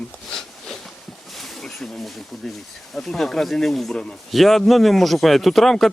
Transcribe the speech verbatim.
Ось ми можемо подивитися. А тут якраз і не убрано. Я одно не можу зрозуміти. Тут рамка